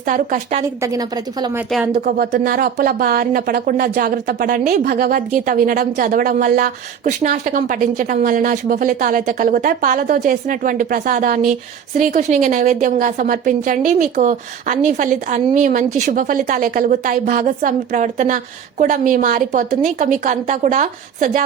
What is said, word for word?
కష్టానికి తగిన ప్రతిఫలం అయితే అందుకోబోతున్నారు. అప్పుల బారిన పడకుండా జాగ్రత్త పడండి. భగవద్గీత వినడం, చదవడం వల్ల, కృష్ణాష్టకం పఠించడం వలన శుభ ఫలితాలు అయితే కలుగుతాయి. పాలతో చేసినటువంటి ప్రసాదాన్ని శ్రీకృష్ణునికి నైవేద్యంగా సమర్పించండి. మీకు అన్ని ఫలిత అన్ని మంచి శుభ ఫలితాలే కలుగుతాయి. భాగస్వామి ప్రవర్తన కూడా మీ మారిపోతుంది. ఇక మీకు అంతా కూడా సజా